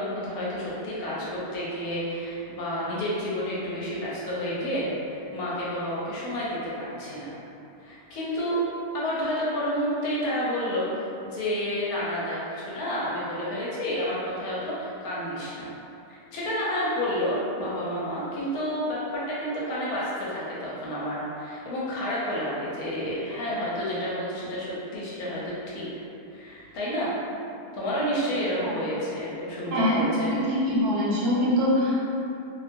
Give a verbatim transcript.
মধ্যে হয়তো সত্যি কাজ করতে গিয়ে বা নিজের জীবনে একটু বেশি ব্যস্ত হয়ে গিয়ে মাকে বা বাবাকে সময় দিতে পারছি না। কিন্তু আবার হয়তো পর মুহূর্তেই তারা বলল যে না না দেখ শোনা, আমি বলে ফেলেছি, আমার কথা হয়তো কান্দিস না। সেটা না হয় বললো বাবা মামা, কিন্তু ব্যাপারটা কিন্তু কানে বাজতে থাকে তখন আমার, এবং খারাপও লাগে যে হ্যাঁ হয়তো যেটা বলছে সেটা সত্যি, সেটা হয়তো ঠিক, তাই না? তোমারও নিশ্চয়ই এরকম হয়েছে, শুনতে হ্যাঁ, হয়েছে। তুমি ঠিকই বলেছো, কিন্তু